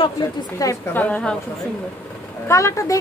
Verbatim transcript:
Chocolate type colour, হ্যাঁ খুব সুন্দর কালারটা।